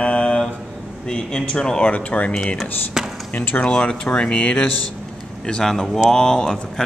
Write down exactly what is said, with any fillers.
have the internal auditory meatus. Internal auditory meatus is on the wall of the